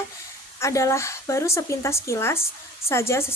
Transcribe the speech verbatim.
adalah baru sepintas kilas saja